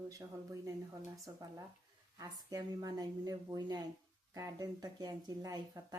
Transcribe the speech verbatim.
সকল বই নাই হল আছো পালা। আজকে আমি মানাই মিনে বই নাই গার্ডেন থেকে আনছি লাই পাতা